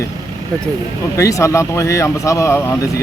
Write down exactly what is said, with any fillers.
ਅੱਛਾ ਜੀ। ਕਈ ਸਾਲਾਂ ਤੋਂ ਇਹ ਅੰਬ ਸਾਹਿਬ ਆਉਂਦੇ ਸੀ।